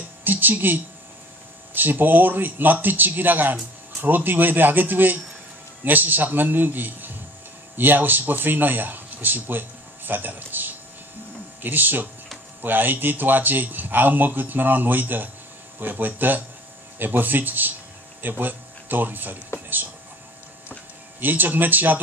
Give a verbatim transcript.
tichigi si poori no tichigi dagan roti we de ageti we ngesi sak menungi ia wis po fino ya wis po federals kiriso po ai ti tuaje au mo gut meron weide po po te e po fit e po tori fer neso i jak met